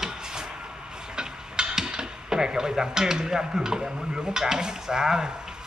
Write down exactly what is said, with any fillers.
Cái này kéo phải dán thêm nữa, em thử rồi, em muốn nướng một cái nó hết giá rồi.